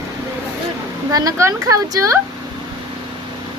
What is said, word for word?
ଧନ କଣ ଖାଉଛୁ?